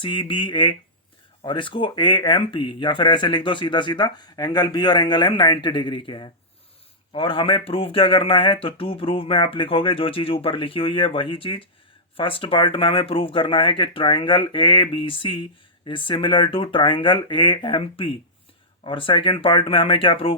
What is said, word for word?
C B ए, और इसको A M P, या फिर ऐसे लिख दो सीधा सीधा, एंगल बी और एंगल एम नाइन्टी डिग्री के हैं। और हमें प्रूव क्या करना है, तो टू प्रूव में आप लिखोगे जो चीज़ ऊपर लिखी हुई है वही चीज़। फर्स्ट पार्ट में हमें प्रूव करना है कि triangle A B C is similar to triangle A M P, और सेकेंड पार्ट में हमें क्या प्रूव